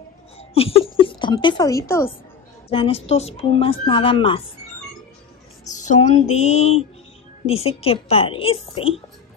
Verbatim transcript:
Están pesaditos. Vean estos pumas nada más. Son de... Dice que parece